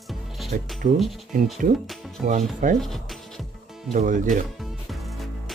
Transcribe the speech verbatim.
by two into one five double zero.